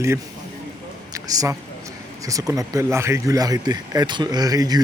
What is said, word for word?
Ça, c'est ce qu'on appelle la régularité, être régulier.